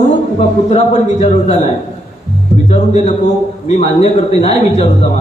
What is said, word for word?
तुका कुत्रा पण विचारूचा नाही, विचारून दे नको, मी मान्य करते नाही विचारूचा.